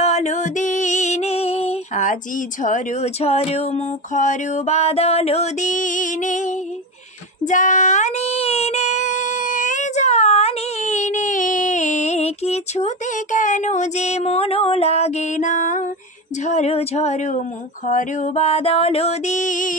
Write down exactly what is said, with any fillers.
ବାଦଲ ଦିନେ ଆଜି ଝରୁ ଝରୁ ମୁଖରୁ ବାଦଲ ଦିନେ জানিনে জানিনে কিছুতে কেন যে মন লাগে না ঝরু ঝরু মুখর বাদল দিনে।